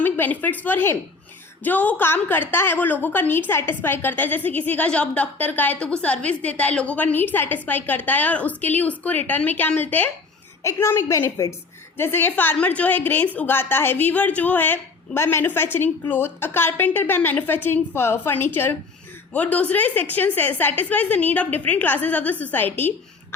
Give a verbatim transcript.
Benefits for him. जो वो काम करता है वो लोगों का नीड सेटिस्फाई करता है। जैसे किसी का जॉब डॉक्टर का है तो वो सर्विस देता है, लोगों का नीड सेटिस्फाई करता है और उसके लिए उसको रिटर्न में क्या मिलते हैं, इकोनॉमिक बेनिफिट्स। जैसे कि फार्मर जो है ग्रेन्स उगाता है, वीवर जो है बाय मैन्युफैक्चरिंग क्लोथ, अ कारपेंटर बाय मैन्युफैक्चरिंग फर्नीचर। वो दूसरे section satisfies the need of different classes of the society.